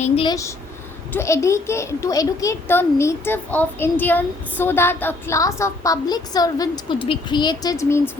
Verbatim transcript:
English to educate to educate the native of Indian so that a class of public servant could be created means